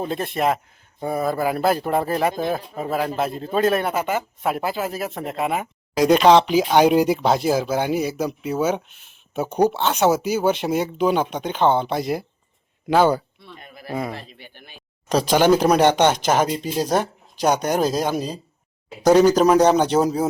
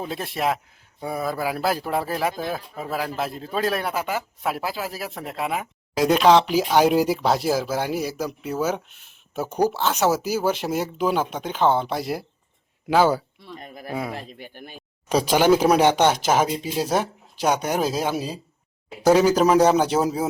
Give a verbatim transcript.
लगेच शिया हरभरा आणि भाजी तोडायला गेला तर हरभरा आणि भाजी बी तोडी लाईनात आता साडेपाच वाजे गेत संध्याकाळना. हे देखा आपली आयुर्वेदिक भाजी हरभरानी एकदम प्युअर तर खूप आशा होती वर्ष मी एक दोन हप्ता तरी खावायला पाहिजे नाव. तर चला मित्रमंडळी आता चहा बी पिलेच चहा तयार होई गई आम्ही. तरी मित्रमंडळी आम्हाला जेवण बिवून